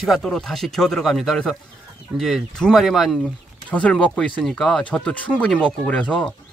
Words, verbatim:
가 또 다시 기어 들어갑니다. 그래서 이제 두 마리만 젖을 먹고 있으니까 젖도 충분히 먹고 그래서